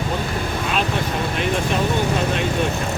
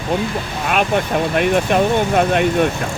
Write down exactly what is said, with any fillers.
ಒಂದು ಆರು ವರ್ಷ ಒಂದು ಐದು ವರ್ಷ ಅವರು ಒಂದು ಅದು ಐದು ವರ್ಷ